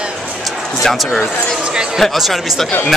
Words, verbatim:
He's down to earth. I was trying to be stuck up. No.